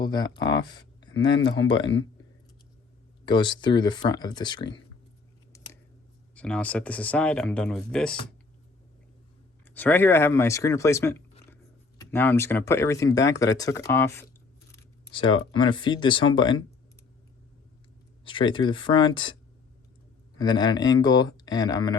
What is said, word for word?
pull that off, and then the home button goes through the front of the screen. So now I'll set this aside. I'm done with this. So right here I have my screen replacement. Now I'm just going to put everything back that I took off. So I'm going to feed this home button straight through the front, and then at an angle, and I'm going to